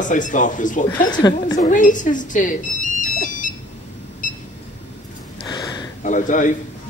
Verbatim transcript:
I say staffers, what? The waiters do. Hello, Dave.